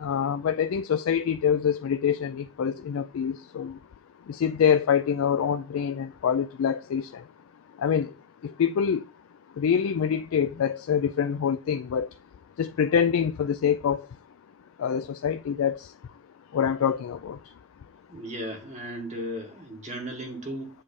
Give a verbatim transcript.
Uh, but I think society tells us meditation equals inner peace. So we sit there fighting our own brain and call it relaxation. I mean, if people really meditate, that's a different whole thing. But just pretending for the sake of uh, the society, that's what I'm talking about. Yeah, and uh, journaling too.